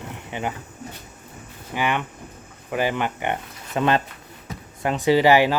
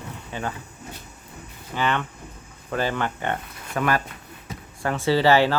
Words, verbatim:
เห็นปะงามผู้ใดมักก็สามารถสั่งซื้อได้เนาะ